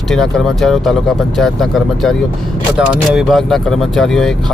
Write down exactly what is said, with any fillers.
એસટીના કર્મચારીઓ, તાલુકા પંચાયતના કર્મચારીઓ તથા અન્ય વિભાગના કર્મચારીઓએ